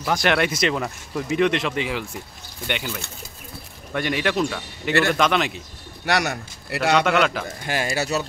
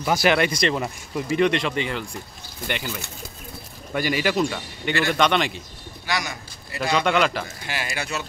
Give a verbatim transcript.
বাসায় হারাইতে চাইবো না, তো ভিডিওতে সব দেখে ফেলছি। দেখেন ভাই ভাইজান, এটা কোনটা? এটা কি ওদের দাদা নাকি? না না, এটা জর্দা কালারটা। হ্যাঁ, এটা জর্দা।